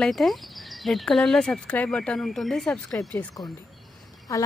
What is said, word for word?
అయితే రెడ్ కలర్లో subscribe button ఉంటుంది, సబ్స్క్రైబ్ చేసుకోండి.